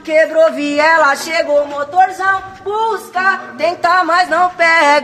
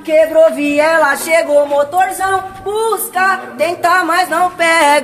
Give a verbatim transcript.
Quebrou, viela, chegou, motorzão, busca, tenta, mas não pega.